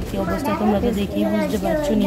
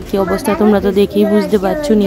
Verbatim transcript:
কি অবস্থা তোমরা তো দেখেই বুঝতে পারছো।